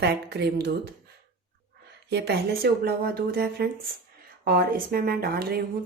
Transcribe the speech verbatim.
Fat cream दूध। ये पहले से उबला हुआ दूध है फ्रेंड्स, और इसमें मैं डाल रही हूँ